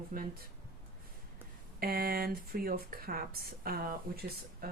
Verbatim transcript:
movement, and Three of Cups, uh, which is uh,